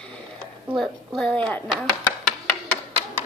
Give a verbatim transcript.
Lily at now.